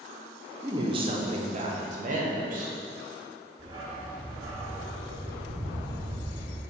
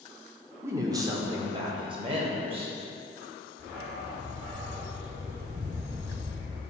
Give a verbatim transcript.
He knew something about his manners.